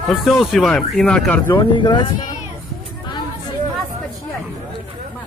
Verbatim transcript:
Ну все, успеваем и на аккордеоне играть.